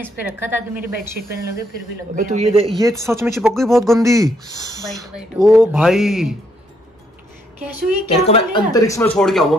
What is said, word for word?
इस पे रखा था कि मेरी बेडशीट पे न लगे, फिर भी लग गया। तो ये ये सच में चिपक गई बहुत गंदी। White white. ओ भाई कैसे हुई? क्या अंतरिक्ष में छोड़ के आऊंगा।